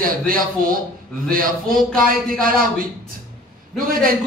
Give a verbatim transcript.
Therefore, therefore 街啲噶啦 with。如果